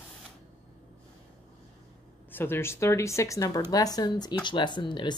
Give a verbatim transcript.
So there's thirty-six numbered lessons. Each lesson is